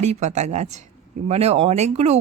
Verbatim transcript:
পাতা গাছ, মানে অনেকগুলো